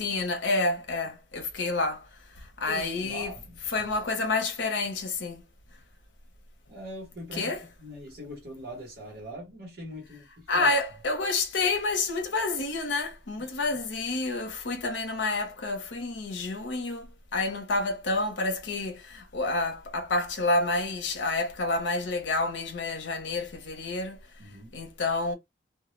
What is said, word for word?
piscina. É, é, eu fiquei lá. Aí foi uma coisa mais diferente, assim. É, eu fui pra... Quê? Você gostou do lado dessa área lá? Não achei muito... Ah, eu, eu gostei, mas muito vazio, né? Muito vazio. Eu fui também numa época, eu fui em junho, aí não tava tão... Parece que a, a parte lá mais... A época lá mais legal mesmo é janeiro, fevereiro. Uhum. Então...